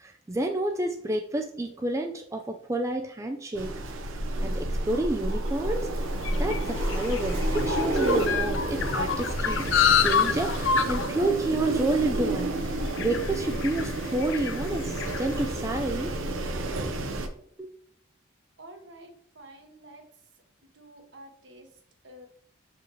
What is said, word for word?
Zen Oats is breakfast equivalent of a polite handshake, and exploring unicorns, that's a firework. It shows you love, it's artistry, danger, and pure chaos rolled into one. Breakfast should be a story, not a gentle sigh. All right, fine. Let's do a taste uh,